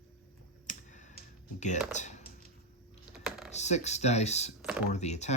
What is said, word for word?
get six dice for the attack.